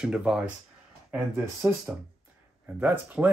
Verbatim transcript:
device and this system. And that's plenty.